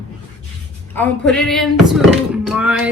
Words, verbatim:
I'm gonna put it into my